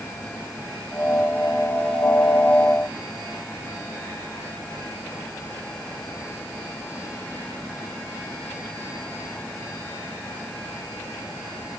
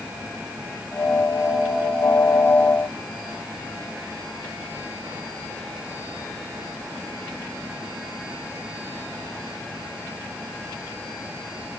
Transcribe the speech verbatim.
(no speech)